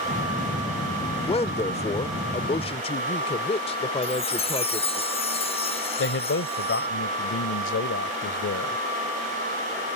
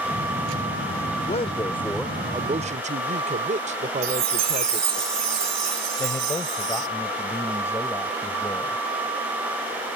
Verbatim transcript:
When, therefore, a motion to recommit the financial project... They had both forgotten that the demon Zadok was dead.